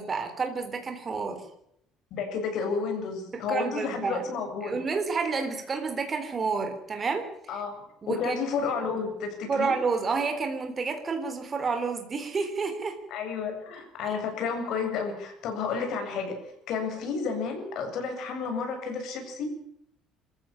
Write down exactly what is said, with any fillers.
بقى القلبس ده كان حوار. ده كده كده هو ويندوز هو ويندوز القلبس لحد دلوقتي بقى موجود. الويندوز لحد دلوقتي، بس القلبس ده كان حوار تمام. اه وكان في وكان فرقع لون فرع تفتكريه؟ لوز، اه هي كان منتجات قلبس وفرع لوز دي. ايوه انا فاكراهم كويس قوي. طب هقول لك على حاجه، كان في زمان طلعت حمله مره كده في شيبسي،